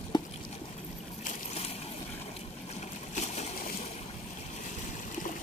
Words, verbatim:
(no speech)